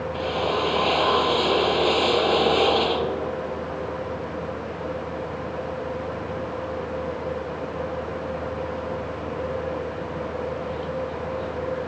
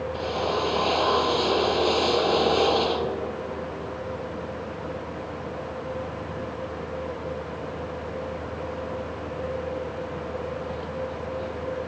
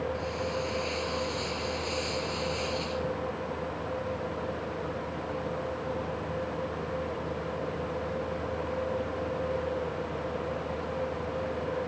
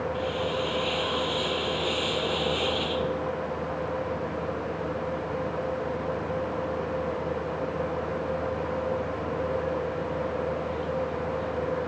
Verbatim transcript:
(no speech)